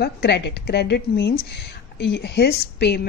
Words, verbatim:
credit. Credit means his payment